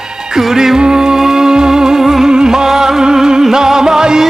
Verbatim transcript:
그리움만 남아있